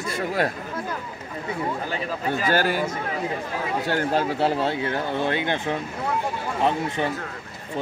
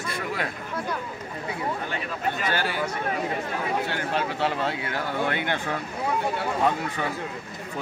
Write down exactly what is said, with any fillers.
Bicara, bicara impal betal baik, kita, orang ini son, aku son.